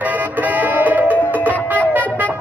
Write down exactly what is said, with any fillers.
(no speech)